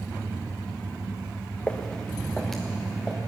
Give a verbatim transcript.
(no speech)